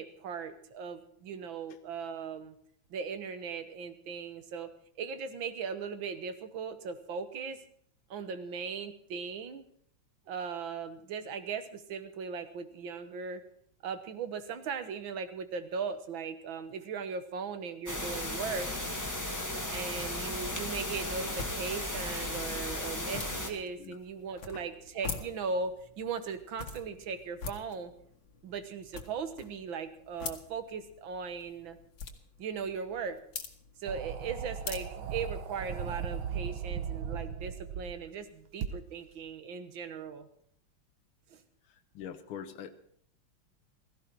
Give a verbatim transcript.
part of you know um, the internet and things. So it could just make it a little bit difficult to focus on the main thing. Um, just I guess specifically like with younger uh, people, but sometimes even like with adults, like um, if you're on your phone and you're doing work and you, you may get notifications or, or messages and you want to like check, you know, you want to constantly check your phone, but you're supposed to be like uh, focused on, you know, your work. So it, it's just like it requires a lot of patience and like discipline and just deeper thinking in general. Yeah, of course. I